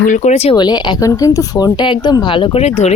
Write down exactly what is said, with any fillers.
ভুল করেছে বলে এখন কিন্তু ফোনটা একদম ভালো করে ধরে